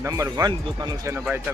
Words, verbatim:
number one દુકાનો છે ને ભાઈ